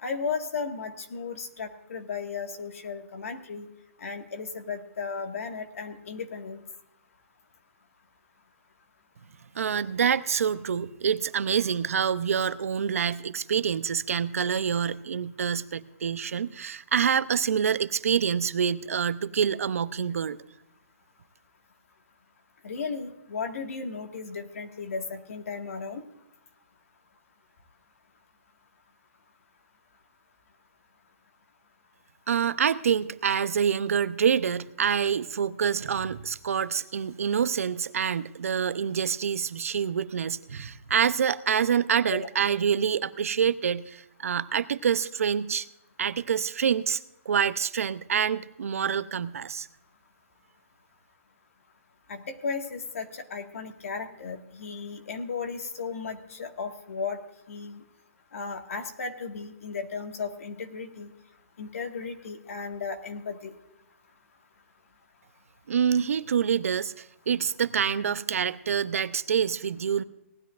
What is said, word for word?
I was uh, much more struck by a social commentary and Elizabeth uh, Bennet and independence. Uh, that's so true. It's amazing how your own life experiences can color your interpretation. I have a similar experience with uh, To Kill a Mockingbird. Really, what did you notice differently the second time around? Uh, I think as a younger reader, I focused on Scott's in- innocence and the injustice she witnessed. As, a, as an adult, I really appreciated uh, Atticus Finch, Atticus Finch's quiet strength and moral compass. Atticus is such an iconic character. He embodies so much of what he uh, aspired to be in the terms of integrity, integrity and uh, empathy. Mm, he truly does. It's the kind of character that stays with you